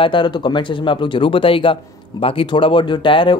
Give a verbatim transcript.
आता रहा तो कमेंट सेक्शन में आप लोग जरूर बताइएगा। बाकी थोड़ा बहुत जो टायर है